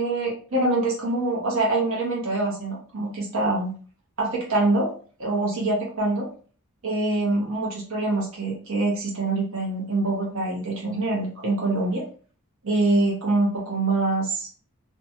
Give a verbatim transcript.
Eh, claramente es como, o sea, hay un elemento de base, ¿no? Como que está afectando o sigue afectando eh, muchos problemas que, que existen ahorita en, en Bogotá y de hecho en general en Colombia, eh, como un poco más